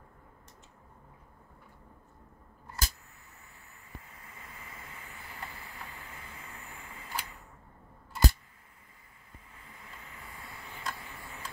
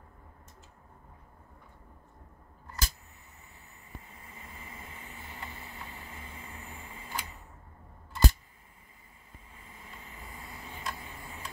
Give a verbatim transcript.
(no speech)